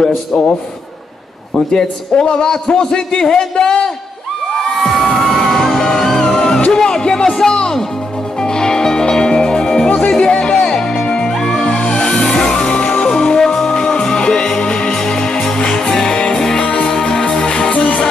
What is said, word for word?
First off. Und jetzt, Oberwart, wo sind die Hände? Come on, give us on! Wo sind die Hände?